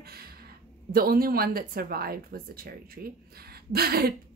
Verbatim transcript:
The only one that survived was the cherry tree. But